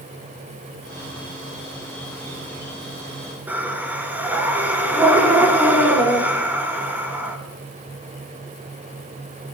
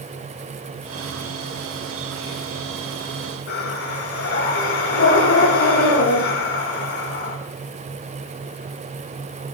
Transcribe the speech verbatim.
(no speech)